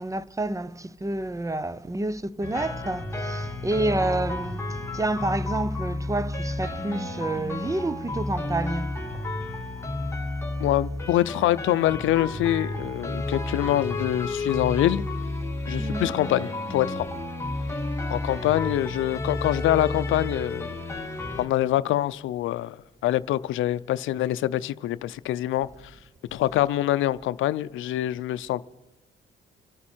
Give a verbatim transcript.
qu'on apprenne un petit peu à mieux se connaître. Et euh, tiens, par exemple, toi, tu serais plus euh, ville ou plutôt campagne? Moi, pour être franc avec toi, malgré le fait euh, qu'actuellement je suis en ville, je suis plus campagne, pour être franc. En campagne, je, quand, quand je vais à la campagne, euh, pendant les vacances ou euh, à l'époque où j'avais passé une année sabbatique, où j'ai passé quasiment les trois quarts de mon année en campagne, j'ai, je me sens